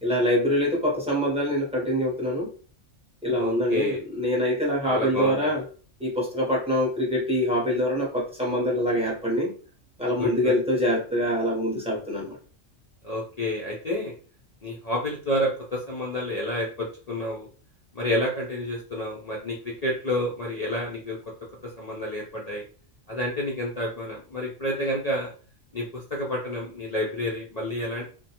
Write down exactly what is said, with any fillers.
ఇలా లైబ్రరీలో అయితే కొత్త సంబంధాలు నేను కంటిన్యూ అవుతున్నాను. ఇలా ఉందండి. నేనైతే నా చాలా హాబీల ద్వారా బావుందండి. ఈ పుస్తక పఠనం, క్రికెట్ ఈ హాబీల ద్వారా నాకు కొత్త సంబంధాలు ఇలాగ ఏర్పడినియి. అలా గుడ్. గుడ్. ముందుకెళ్తూ జాగ్రత్తగా అలా ముందుకు సాగుతున్నానన్నమాట. ఓకే. అయితే నీ హాబీల ద్వారా కొత్త సంబంధాలు ఎలా ఏర్పరచుకున్నావు? మరి ఎలా కంటిన్యూ చేస్తున్నావు? మరి నీ క్రికెట్‌లో మరి ఎలా నీకు కొత్త కొత్త సంబంధాలు ఏర్పడ్డాయి? అదంటే నీకెంత అభిమానం? మరి ఇప్పుడైతే గనుక నీ పుస్తక పఠనం, నీ లైబ్రరీ మళ్ళీ ఎలాంటి